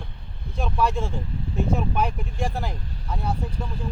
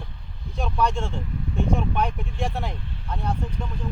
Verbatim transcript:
हिच्यावर पाय देतात तर हिच्यावर पाय कधीच द्यायचा नाही आणि असं एकदम